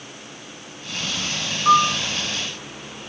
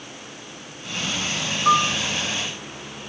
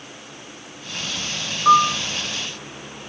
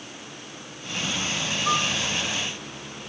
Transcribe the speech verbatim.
(no speech)